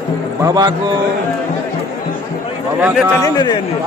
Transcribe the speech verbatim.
बाबा को बाबा का